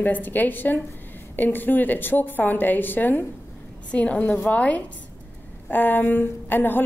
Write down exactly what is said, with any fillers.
investigation included a chalk foundation, seen on the right, um, and a